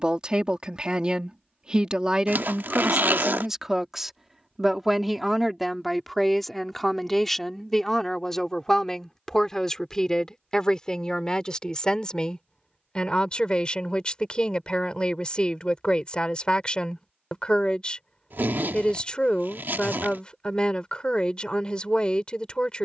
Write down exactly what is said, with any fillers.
table companion. He delighted in criticizing his cooks, but when he honored them by praise and commendation, the honor was overwhelming. Porthos repeated, "Everything your Majesty sends me," an observation which the king apparently received with great satisfaction. Of courage, it is true, but of a man of courage on his way to the torture